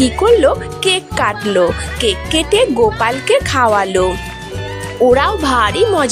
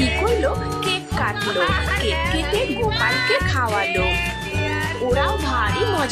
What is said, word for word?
কি করলো, কেক কাটলো, কেক কেটে গোপালকে খাওয়ালো। ওরাও ভারী মজা